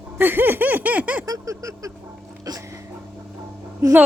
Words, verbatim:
No.